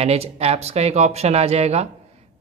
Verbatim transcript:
Manage apps का एक option आ जाएगा।